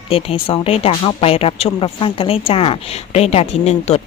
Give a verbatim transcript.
เด็ดให้สองเรดาร์เข้าไปรับชมรับฟังกันเลยจ้าเรดาร์ที่หนึ่งตรวจ